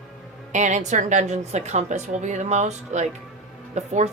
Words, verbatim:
And in certain dungeons, the compass will be the most. Like, the fourth